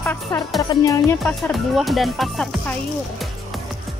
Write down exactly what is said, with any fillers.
pasar terkenalnya pasar buah dan pasar sayur.